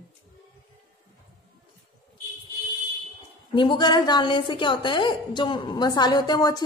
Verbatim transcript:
नींबू का रस डालने से क्या होता है, जो मसाले होते हैं वो अच्छे